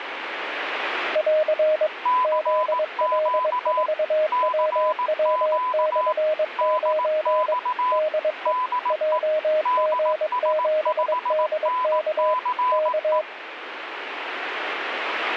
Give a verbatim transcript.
(no speech)